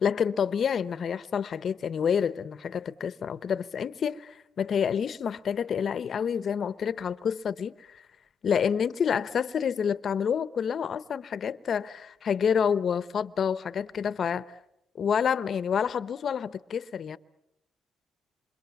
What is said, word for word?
لكن طبيعي ان هيحصل حاجات، يعني وارد ان حاجه تتكسر او كده، بس انت متهيأليش محتاجه تقلقي قوي زي ما قلت لك على القصه دي، لان انت الاكسسوارز اللي بتعملوها كلها اصلا حاجات حجره وفضه وحاجات كده، ف ولا يعني ولا هتبوظ ولا هتتكسر يعني.